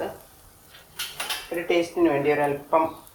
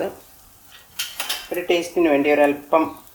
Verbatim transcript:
ഒരു ടേസ്റ്റിന് വേണ്ടി ഒരല്പം